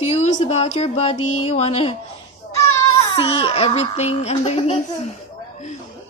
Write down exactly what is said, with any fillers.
confused about your body. You wanna see everything underneath.